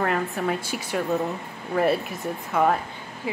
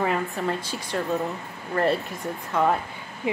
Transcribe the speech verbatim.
around, so my cheeks are a little red because it's hot.